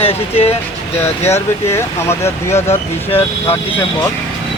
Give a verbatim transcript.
এসেছে যে জেআরবিটি আমাদের দুই হাজার বিশের থার্ড ডিসেম্বর